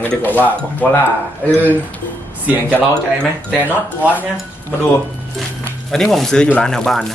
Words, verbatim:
ดีกว่าว่าบอกว่าล่ะเออเสียงจะเล้าใจไหมแต่น็อตพอสเนี่ยมาดูอันนี้ผมซื้ออยู่ร้านแถวบ้านนะ